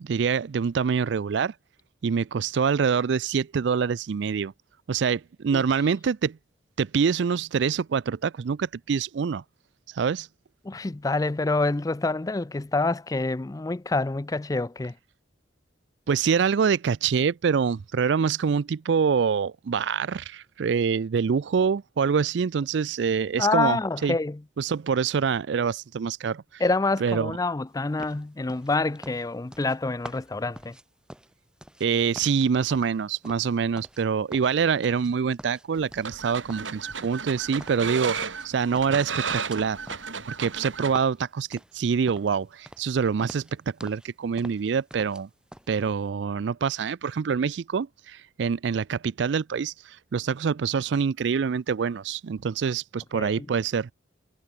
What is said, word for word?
diría de un tamaño regular y me costó alrededor de siete dólares y medio. O sea, normalmente te, te pides unos tres o cuatro tacos, nunca te pides uno, ¿sabes? Uy, dale, pero el restaurante en el que estabas, que muy caro, muy caché, ¿o qué? Pues sí era algo de caché, pero, pero era más como un tipo bar eh, de lujo o algo así. Entonces eh, es como, Ah, ok. sí, justo por eso era, era bastante más caro. Era más como Pero una botana en un bar que un plato en un restaurante. eh, sí, más o menos, más o menos. Pero igual era, era un muy buen taco, la carne estaba como que en su punto y sí, pero digo, o sea, no era espectacular. Porque pues he probado tacos que sí digo, wow, eso es de lo más espectacular que he comido en mi vida, pero, pero no pasa, ¿eh? Por ejemplo, en México, en, en la capital del país, los tacos al pastor son increíblemente buenos. Entonces, pues por ahí Ok. puede ser.